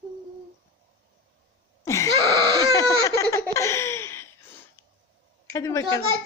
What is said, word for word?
Hadi bakalım.